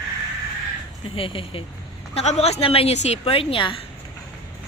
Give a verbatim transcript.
Nakabukas naman yung zipper niya.